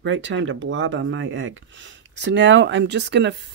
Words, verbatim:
right time to blob on my egg. So now I'm just going to